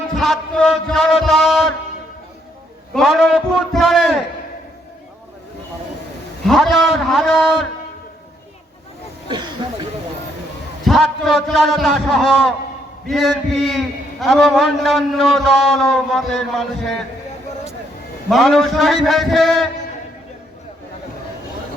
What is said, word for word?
ছাত্র জনতার গণঅভ্যুত্থানে হাজার হাজার ছাত্র জনতা সহ বিএনপি এবং অন্যান্য দল ও মতের মানুষের মানুষ শহীদ হয়েছে।